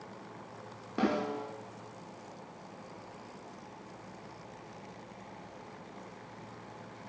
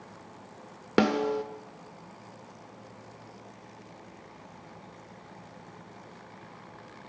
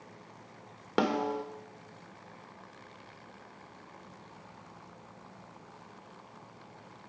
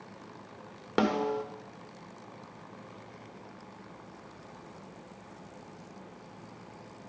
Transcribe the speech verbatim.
(no speech)